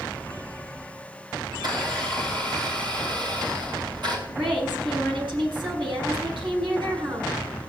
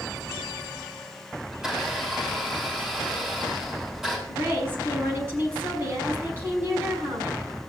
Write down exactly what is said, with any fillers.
Grace, who wanted to meet Sylvia as they came near their home.